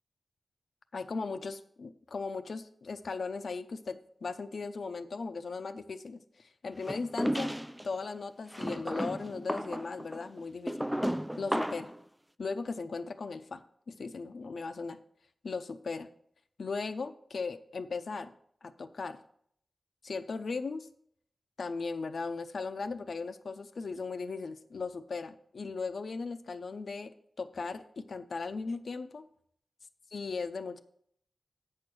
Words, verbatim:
Hay como muchos, como muchos escalones ahí que usted va a sentir en su momento como que son los más difíciles. En primera instancia, todas las notas y el dolor en los dedos y demás, ¿verdad? Muy difícil. Lo supera. Luego que se encuentra con el fa y usted dice, no, no me va a sonar. Lo supera. Luego que empezar a tocar ciertos ritmos, también, ¿verdad? Un escalón grande porque hay unas cosas que se son muy difíciles. Lo supera. Y luego viene el escalón de tocar y cantar al mismo tiempo. Sí, es de mucho.